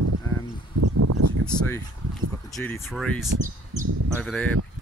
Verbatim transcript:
Um, as you can see, we've got the G T threes over there